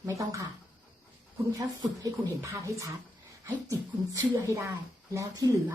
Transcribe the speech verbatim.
ไม่ต้องค่ะคุณแค่ฝึกให้คุณเห็นภาพให้ชัดให้จิตคุณเชื่อให้ได้แล้วที่เหลือ